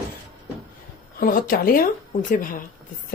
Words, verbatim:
هنغطي عليها ونسيبها